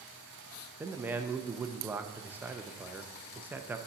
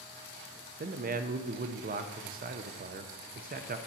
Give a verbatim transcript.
Then the man moved the wooden block to the side of the fire and sat down,